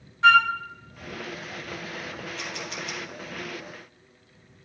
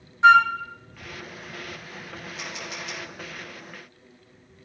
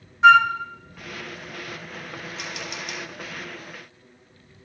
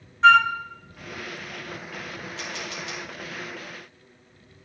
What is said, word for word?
(no speech)